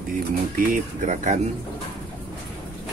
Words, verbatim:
Dimuti pergerakan